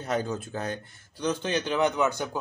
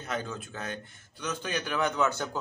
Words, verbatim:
Hide हो चुका है। तो दोस्तों ये तरह बात व्हाट्सएप को